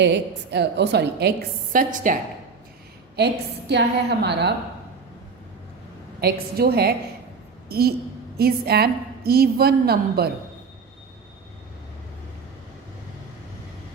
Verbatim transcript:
x O sorry x such that x क्या है हमारा, एक्स जो है इज एन इवन नंबर,